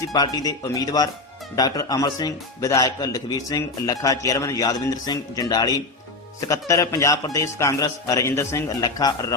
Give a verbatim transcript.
Party ਦੇ ਉਮੀਦਵਾਰ doctor Amar Singh, ਵਿਧਾਇਕ ਲਖਵੀਰ ਸਿੰਘ ਲੱਖਾ, ਚੇਅਰਮੈਨ ਯਾਦਵਿੰਦਰ ਸਿੰਘ ਜੰਡਾਲੀ, ਸਕੱਤਰ ਪੰਜਾਬ ਪ੍ਰਦੇਸ਼ ਕਾਂਗਰਸ ਰਜਿੰਦਰ ਸਿੰਘ ਲੱਖਾ।